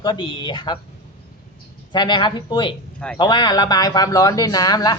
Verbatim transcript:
ก็ดีครับใช่ไหมครับพี่ปุ้ยเพราะว่าระบายความร้อนด้วยน้ำแล้ว